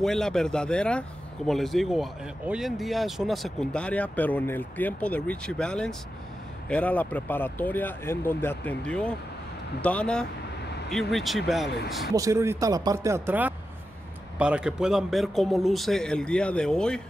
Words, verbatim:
Escuela verdadera, como les digo, eh, hoy en día es una secundaria, pero en el tiempo de Ritchie Valens era la preparatoria en donde atendió Donna y Ritchie Valens. Vamos a ir ahorita a la parte de atrás para que puedan ver cómo luce el día de hoy.